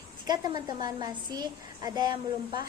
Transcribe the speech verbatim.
Jika teman-teman masih ada yang belum paham